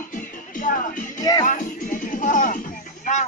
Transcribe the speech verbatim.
Yes.